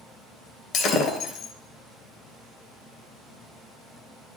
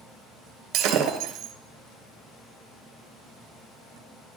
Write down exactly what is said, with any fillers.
(no speech)